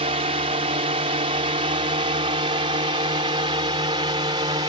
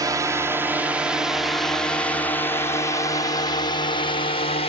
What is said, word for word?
(no speech)